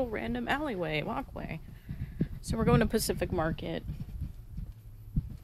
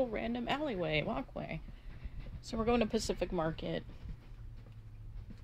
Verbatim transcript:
Random alleyway, walkway. So we're going to Pacific Market.